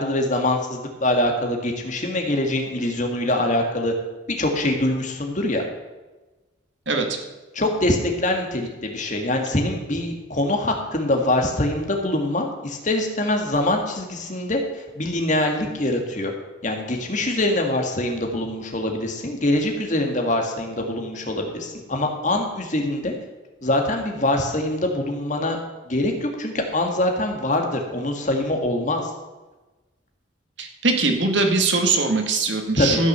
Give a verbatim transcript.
ve zamansızlıkla alakalı, geçmişin ve geleceğin illüzyonuyla alakalı birçok şey duymuşsundur ya. Evet. Çok destekler nitelikte bir şey. Yani senin bir konu hakkında varsayımda bulunman ister istemez zaman çizgisinde bir lineerlik yaratıyor. Yani geçmiş üzerine varsayımda bulunmuş olabilirsin, gelecek üzerinde varsayımda bulunmuş olabilirsin. Ama an üzerinde zaten bir varsayımda bulunmana gerek yok. Çünkü an zaten vardır. Onun sayımı olmaz. Peki burada bir soru sormak istiyorum. Tabii. Şu